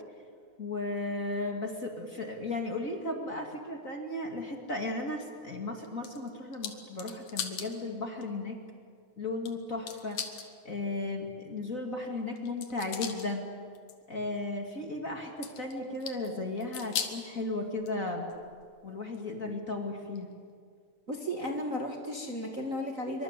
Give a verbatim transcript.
وبس ف... يعني قولي لي طب بقى فكرة تانية لحتة، يعني أنا س- يعني مرسى مرسى مطروح لما كنت بروحها كان بجد البحر هناك لونه تحفة. آه، نزول البحر هناك ممتع جدا. آه، في ايه بقى حتة تانية كده زيها تكون حلوة كده والواحد يقدر يطول فيها؟ بصي انا ما روحتش المكان اللي هقولك عليه ده